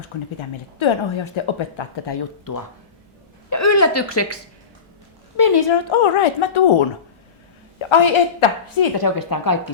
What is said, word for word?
kun ne pitää meille työnohjausta ja opettaa tätä juttua. Ja yllätykseksi Benni sanoi, että all right, mä tuun. Ja ai että, siitä se oikeastaan kaikki